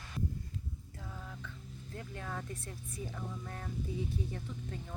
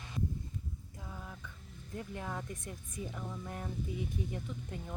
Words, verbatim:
Так, вдивлятися в ці елементи, які є тут пеньок.